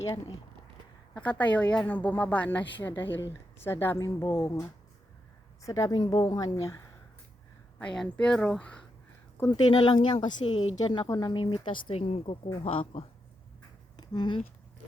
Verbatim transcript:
yan eh. Nakatayo yan, bumaba na siya dahil sa daming bunga. Sa daming bunga niya. Ayan, pero kunti na lang yan kasi dyan ako namimitas tuwing kukuha ako. Mm-hmm.